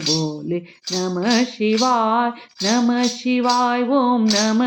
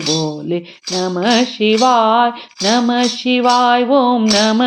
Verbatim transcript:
बोले नमः शिवाय नमः शिवाय ओम नमः